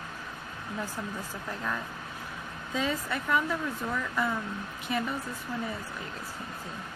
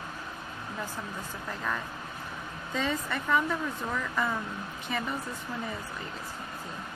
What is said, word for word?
you know, some of the stuff I got. This, I found the Resort um, candles. This one is, oh, you guys can't see.